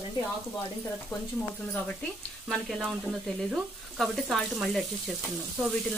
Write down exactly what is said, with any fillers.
అంటే ఆకు వాడిన తర్వాత కొంచెం అవుతుంది కాబట్టి మనకి ఎలా ఉంటుందో తెలియదు, కాబట్టి సాల్ట్ మళ్ళీ అడ్జస్ట్ చేసుకుందాం. సో వీటిని